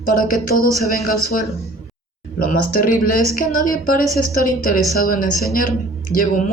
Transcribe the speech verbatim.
para que todo se venga al suelo. Lo más terrible es que nadie parece estar interesado en enseñarme. Llevo